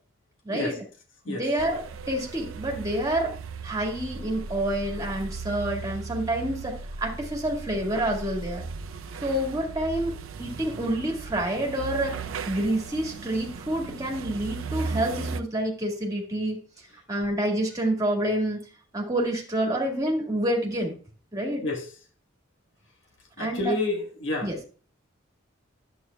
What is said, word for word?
right? Yes, They yes, are tasty, but they are high in oil and salt and sometimes artificial flavor as well there. So over time, eating only fried or greasy street food can lead to health issues like acidity, uh, digestion problem, uh, cholesterol, or even weight gain, right? yes. And uh, Actually, yeah. yes,